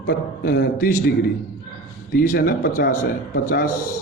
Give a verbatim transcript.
तीस डिग्री, तीस है ना, पचास है, पचास